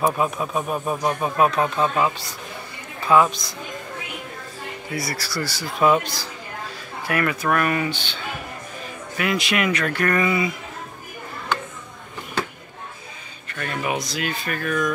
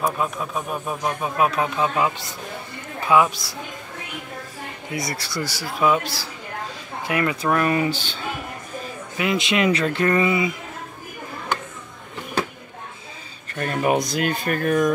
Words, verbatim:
Pop, pop, pop, pop, pop, pop, pop, pop, pop, pop, pops. Pops. These exclusive pops. Game of Thrones. Vincent Dragoon. Dragon Ball Z figure.